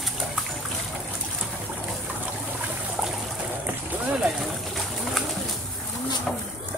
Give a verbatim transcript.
Ơ lại.